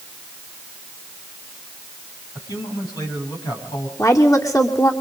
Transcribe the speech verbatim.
A few moments later, the lookout called. Why do you look so blunt?